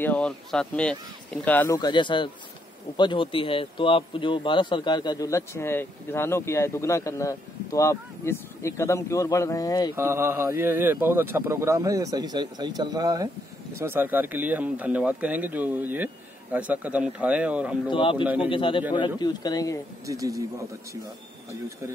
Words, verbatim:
और साथ में इनका आलू का जैसा उपज होती है, तो आप जो भारत सरकार का जो लक्ष्य है किसानों की आय दुगना करना, तो आप इस एक कदम की ओर बढ़ रहे हैं। हाँ हाँ हाँ ये ये बहुत अच्छा प्रोग्राम है, ये सही सही, सही चल रहा है। इसमें सरकार के लिए हम धन्यवाद कहेंगे जो ये ऐसा कदम उठाए और हम लोग तो आप इसको के सारे प्रोडक्ट यूज करेंगे। जी जी जी बहुत अच्छी बात यूज करें।